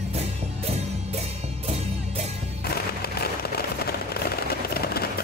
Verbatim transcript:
(no speech)